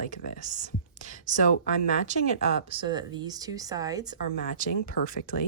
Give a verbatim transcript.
like this. So I'm matching it up so that these two sides are matching perfectly.